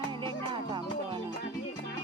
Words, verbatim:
ให้เลขหน้าสามตัวนะ